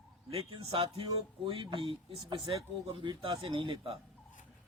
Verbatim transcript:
लेकिन साथियों कोई भी इस विषय को गंभीरता से नहीं लेता।